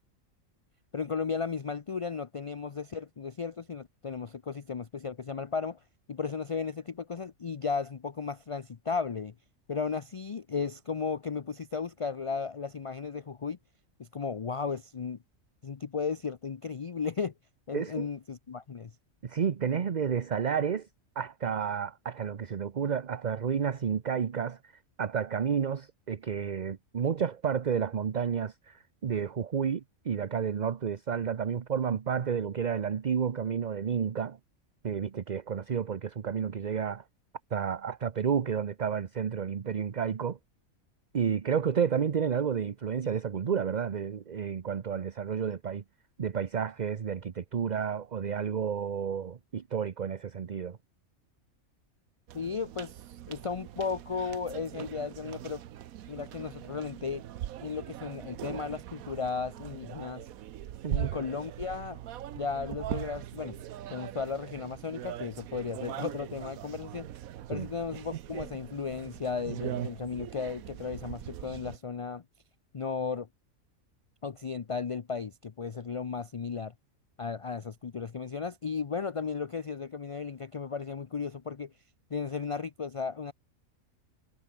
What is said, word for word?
Pero en Colombia a la misma altura no tenemos desier- desiertos, sino tenemos ecosistema especial que se llama el páramo, y por eso no se ven este tipo de cosas y ya es un poco más transitable. Pero aún así es como que me pusiste a buscar la- las imágenes de Jujuy, es como, wow, es un, es un tipo de desierto increíble en, Es, en sus imágenes. sí, tenés desde salares hasta, hasta lo que se te ocurra, hasta ruinas incaicas, hasta caminos, eh, que muchas partes de las montañas de Jujuy y de acá del norte de Salta también forman parte de lo que era el antiguo camino del Inca, que viste que es conocido porque es un camino que llega hasta, hasta Perú, que es donde estaba el centro del Imperio Incaico. Y creo que ustedes también tienen algo de influencia de esa cultura, ¿verdad? De- en cuanto al desarrollo de, pai- de paisajes, de arquitectura o de algo histórico en ese sentido. Sí, pues está un poco esa idea del camino, pero mira que nosotros realmente en lo que son el tema de las culturas indígenas en Colombia, ya los logras, bueno, tenemos toda la región amazónica, que eso podría ser otro tema de conversación, pero sí Sí. tenemos un poco como esa influencia del, del camino que, que atraviesa más que todo en la zona occidental del país, que puede ser lo más similar a, a esas culturas que mencionas. Y bueno, también lo que decías del Camino del Inca, que me parecía muy curioso porque tiene ser una riqueza, una